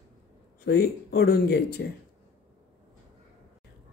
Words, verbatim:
सुई ओढून घ्यायची.